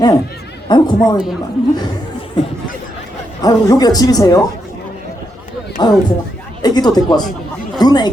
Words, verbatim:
예. 아유, 고마워요, 너무 많이. 아유, 여기가 집이세요? 아유, 고마워. 애기도 데리고 왔어. 누나 애기.